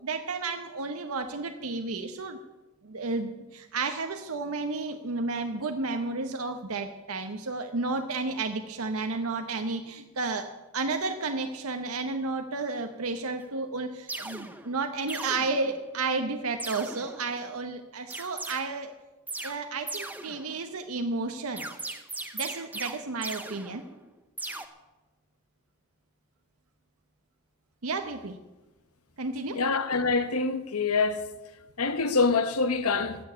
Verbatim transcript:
that time I'm only watching a TV. So uh, I have so many mem- good memories of that time. So not any addiction and not any uh, another connection and not uh, pressure to all, not any eye eye defect also. I all so I uh, I think TV is emotion. That's that is my opinion. Yeah, baby, continue. Yeah, and I think, yes. Thank you so much. So we can't